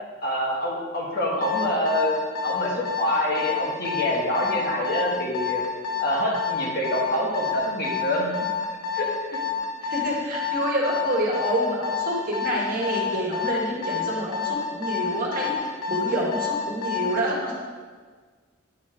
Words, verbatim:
Ờ, ông ông Trump ổng ờ, ổng mà xuất khoai, ổng chiên gà giỏi như này á, thì ờ, hết nhiệm kỳ tổng thống không sợ thất nghiệp nữa. Vui và mắc cười là ổng ổng xuất kiểu này nghe, về ổng lên chính trình xong rồi ổng xuất cũng nhiều á, thấy bữa giờ ổng xuất cũng nhiều đó.